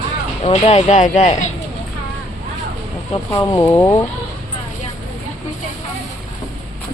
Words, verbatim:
อ๋อได้ได้ได้แล้วก็พอหมู